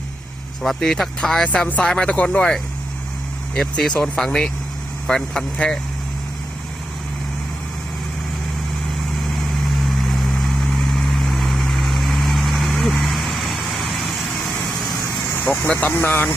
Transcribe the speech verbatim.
สวัสดีทักทายแซมซ้ายมาทุกคนด้วย เอฟ ซี โซนฝั่งนี้แฟนพันธุ์แท้ตกในตำนาน